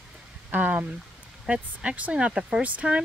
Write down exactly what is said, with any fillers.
Um, that's actually not the first time